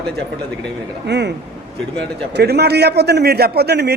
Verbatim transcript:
చెప్పట్లేదు ఇక్కడ చెడు మాట చెడు మాటలు చెప్పొద్దండి, మీరు చెప్పొద్దండి.